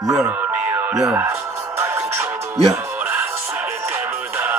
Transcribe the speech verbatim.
Yeah, yeah, yeah.